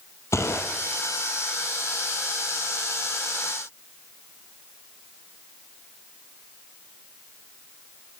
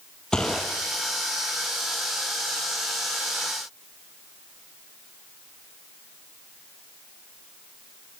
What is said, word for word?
(no speech)